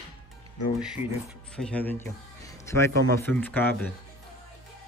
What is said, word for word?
So viele Fächer sind hier. zwei Komma fünf Kabel.